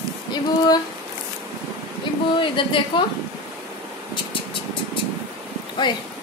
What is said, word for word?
Ibu Ibu इधर देखो। ओए